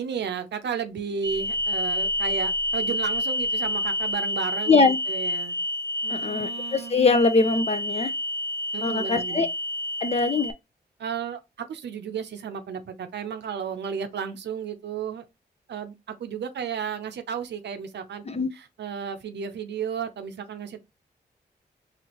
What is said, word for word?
Ini ya, Kakak lebih, eee, kayak terjun langsung gitu sama Kakak bareng-bareng Iya. gitu ya? Heeh, itu sih Mmm. yang lebih mempannya. Kalau Mhm, Kakak bener sendiri bener. ada lagi nggak? Eee, aku setuju juga sih sama pendapat Kakak, emang kalau ngelihat langsung gitu, eee, aku juga kayak ngasih tahu sih kayak misalkan, Mhm. eee, video-video atau misalkan ngasih